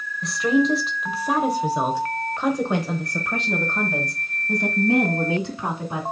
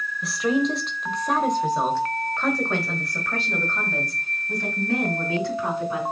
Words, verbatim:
The strangest and saddest result, consequent on the suppression of the convents, was that men were made to profit by